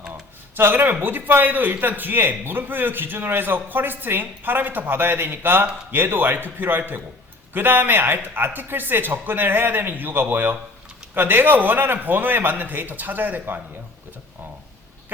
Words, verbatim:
어. 자, 그러면 모디파이도 일단 뒤에 물음표 기준으로 해서 쿼리 스트링 파라미터 받아야 되니까 얘도 알큐 필요할 테고, 그 다음에 아티클스에 접근을 해야 되는 이유가 뭐예요? 그러니까 내가 원하는 번호에 맞는 데이터 찾아야 될 거 아니에요, 그죠? 어.